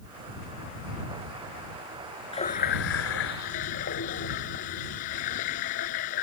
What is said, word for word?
(no speech)